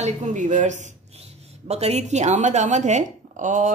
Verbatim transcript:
अस्सलामुअलैकुम व्यूअर्स, बकरीद की आमद आमद है और